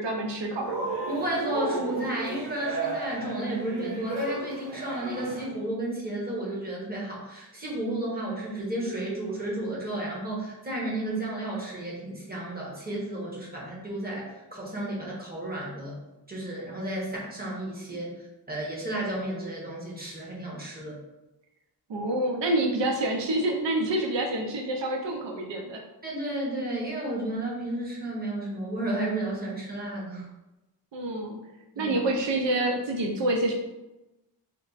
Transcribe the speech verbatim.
专门吃烤肉？不会做蔬菜，因为这边的蔬菜种类也不是特别多。但是最近上了那个西葫芦跟茄子，我就觉得特别好。西葫芦的话，我是直接水煮，水煮了之后，然后蘸着那个酱料吃，也挺香的。茄子我就是把它丢在烤箱里，把它烤软了，就是然后再撒上一些呃也是辣椒面之类的东西吃，还挺好吃的。哦，那你比较喜欢吃一些，那你确实比较喜欢吃一些稍微重口一点的。对对对，因为我觉得平时吃的没有什么味儿，还是比较喜欢吃辣的。嗯，那你会吃一些自己做一些